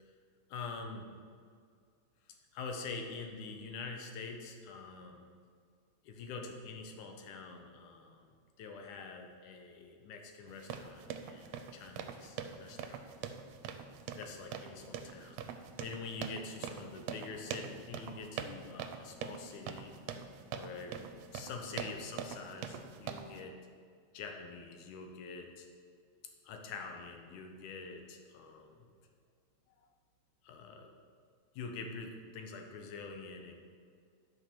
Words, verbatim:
Um, I would say in the United States, um, if you go to any small town, um, they will have a Mexican restaurant and a Chinese restaurant. That's like any small town. Then when you get to some of the bigger cities, when you get to uh, a small city or some city of some size, you'll get Japanese, you'll get Italian, you'll get um, uh, you'll get Bra- things like Brazilian and